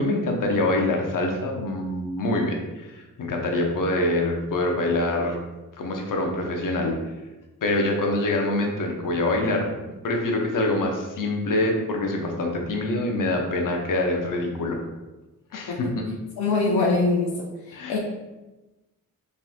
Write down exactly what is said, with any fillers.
Me encantaría bailar salsa mm, muy bien. Me encantaría poder, poder bailar como si fuera un profesional. Pero ya cuando llega el momento en que voy a bailar, prefiero que sea algo más simple porque soy bastante tímido y me da pena quedar en ridículo. Somos iguales en eso. Eh,